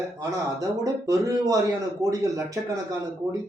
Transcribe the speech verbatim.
ஆனால் அதை விட பெருவாரியான கோடிகள், லட்சக்கணக்கான கோடி